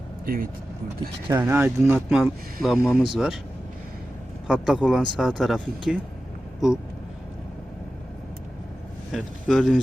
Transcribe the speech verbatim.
Evet, burada iki tane aydınlatma lambamız var. Patlak olan sağ tarafınki bu. Evet, gördüğünüz